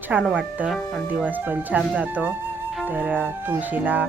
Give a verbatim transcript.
छान वाटतं आणि दिवस पण छान जातो. तर तुळशीला